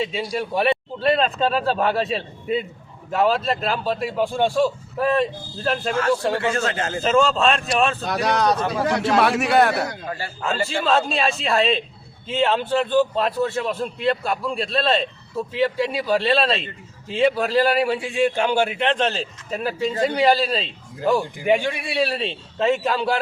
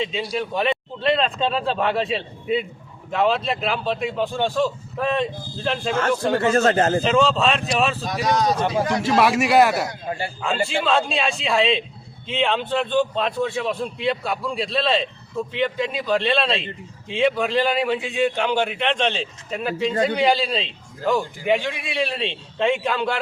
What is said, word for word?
Residential college कुठल्याही राजकारणाचा भाग असेल ते गावातल्या ग्रामपातळीपासून असो तर विधानसभा लोकसभेसाठी सर्व फार जवाहर तुमची मागणी काय आता? आमची मागणी अशी आहे की आमचा जो पाच वर्षापासून पी एफ कापून घेतलेला आहे तो पी एफ त्यांनी भरलेला नाही. पी एफ भरलेला नाही म्हणजे जे कामगार रिटायर झाले त्यांना पेन्शन मिळाली नाही, हो ग्रॅज्युएटी दिलेली नाही. काही कामगार